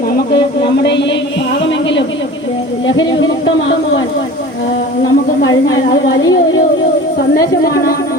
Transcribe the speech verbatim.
നമുക്ക് നമ്മുടെ ഈ ഭാഗമെങ്കിലും ലഹരി വിമുക്തമാകുവാൻ നമുക്ക് കഴിഞ്ഞാൽ അത് വലിയൊരു സന്ദേശമാണ്.